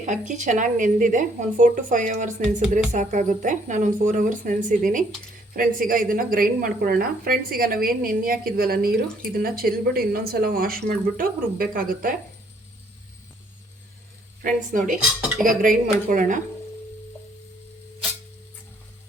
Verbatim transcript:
ಅಕ್ಕಿ ಚೆನ್ನಾಗಿ ನೆಂದಿದೆ. ಒಂದು ಫೋರ್ ಟು ಫೈವ್ ಅವರ್ಸ್ ನೆನೆಸಿದ್ರೆ ಸಾಕಾಗುತ್ತೆ. ನಾನೊಂದು ಫೋರ್ ಅವರ್ಸ್ ನೆನೆಸಿದ್ದೀನಿ ಫ್ರೆಂಡ್ಸ್. ಈಗ ಇದನ್ನು ಗ್ರೈಂಡ್ ಮಾಡ್ಕೊಳ್ಳೋಣ ಫ್ರೆಂಡ್ಸ್. ಈಗ ನಾವೇನು ನೆನೆ ಹಾಕಿದ್ವಲ್ಲ ನೀರು, ಇದನ್ನು ಚೆಲ್ಬಿಟ್ಟು ಇನ್ನೊಂದ್ಸಲ ವಾಶ್ ಮಾಡಿಬಿಟ್ಟು ರುಬ್ಬಬೇಕಾಗುತ್ತೆ ಫ್ರೆಂಡ್ಸ್. ನೋಡಿ ಈಗ ಗ್ರೈಂಡ್ ಮಾಡ್ಕೊಳ್ಳೋಣ.